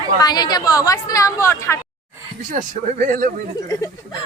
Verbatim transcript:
Banyak je bawa. What's the number? Bisa sebab bela bini juga.